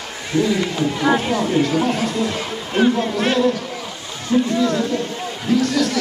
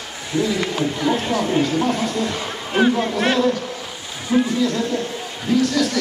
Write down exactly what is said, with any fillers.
Training uit Rotterdam is de man van Stef. En nu van de derde. vijfenzestig.